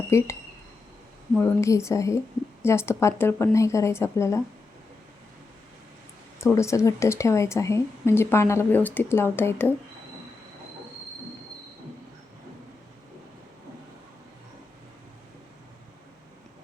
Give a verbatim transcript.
पीठ मळून घ्यायचं आहे. जास्त पातळ पण नाही करायचं आपल्याला, थोडंसं घट्टच ठेवायचं आहे म्हणजे पानाला व्यवस्थित लावता येतं.